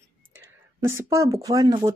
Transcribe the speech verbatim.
Насыпаю буквально вот